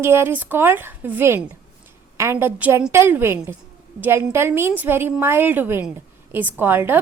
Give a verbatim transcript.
air is called wind, and a gentle wind, gentle means very mild wind, is called a